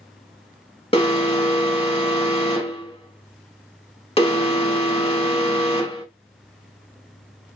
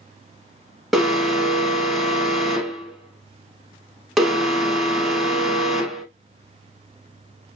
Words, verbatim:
(no speech)